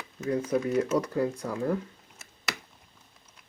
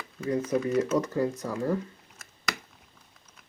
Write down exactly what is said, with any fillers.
więc sobie je odkręcamy.